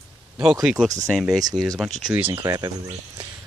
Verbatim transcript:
The whole creek looks the same, basically. There's a bunch of trees and crap everywhere.